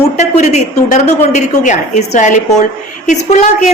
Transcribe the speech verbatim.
കൂട്ടക്കുരുതി തുടർന്നുകൊണ്ടിരിക്കുകയാണ് Israel ഇപ്പോൾ. Hezbollah